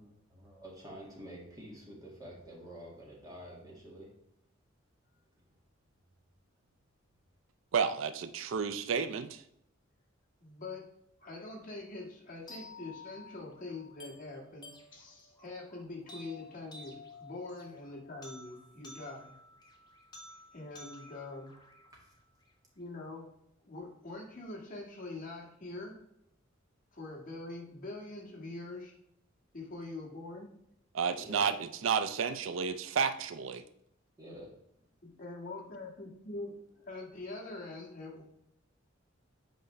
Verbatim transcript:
of trying to make peace with the fact that we're all going to die eventually. Well, that's a true statement. But I don't think it's, I think the essential things that happen, happen between the time you're born and the time you, you die. And, um, you know, weren't you essentially not here for a billion, billions of years before you were born? Uh, it's not, it's not essentially, it's factually. Yeah. And won't that be true at the other end?